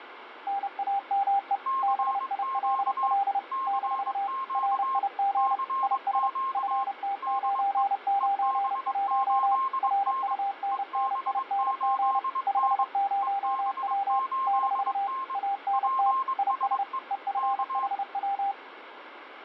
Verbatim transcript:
(no speech)